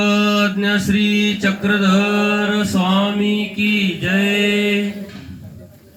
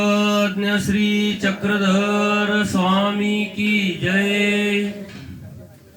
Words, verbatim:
श्री चक्रधर स्वामी की जय।